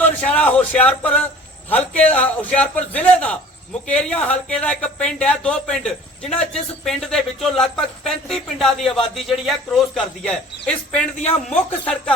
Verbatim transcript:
ਨਸ਼ਹਿਰਾ ਹੁਸ਼ਿਆਰਪੁਰ ਹਲਕੇ ਹੁਸ਼ਿਆਰਪੁਰ ਜ਼ਿਲ੍ਹੇ ਦਾ ਮੁਕੇਰੀਆਂ ਹਲਕੇ ਦਾ ਇੱਕ ਪਿੰਡ ਹੈ, ਦੋ ਪਿੰਡ ਜਿਨ੍ਹਾਂ ਜਿਸ ਪਿੰਡ ਦੇ ਵਿੱਚੋਂ ਲਗਭਗ ਪੈਂਤੀ ਪਿੰਡਾਂ ਦੀ ਆਬਾਦੀ ਜਿਹੜੀ ਹੈ ਕ੍ਰੋਸ ਕਰਦੀ ਹੈ। ਇਸ ਪਿੰਡ ਦੀਆਂ ਮੁੱਖ ਸੜਕਾਂ